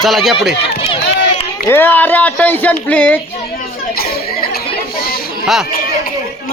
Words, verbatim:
चला घ्या पुढे. ए अरे अटेन्शन प्लीज. हा